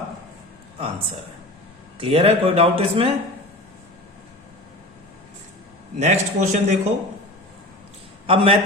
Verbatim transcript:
Answer है। Clear है, कोई डाउट इसमें? नेक्स्ट क्वेश्चन देखो। अब मैं